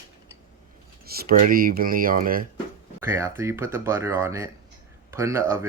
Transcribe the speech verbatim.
Spread it evenly on there. Okay, after you put the butter on it, put in the oven